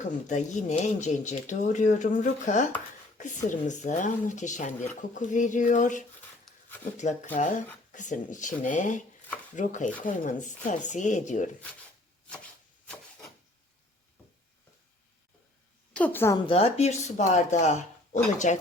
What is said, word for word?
Rokamı da yine ince ince doğruyorum. Roka kısırımıza muhteşem bir koku veriyor. Mutlaka kısırın içine rokayı koymanızı tavsiye ediyorum. Toplamda bir su bardağı olacak